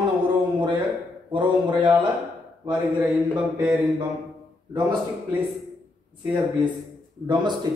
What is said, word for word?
உறவு முறை உறவு முறையால் வருகிற இன்பம் பேரின்பம். Domestic bliss, shear bliss. Domestic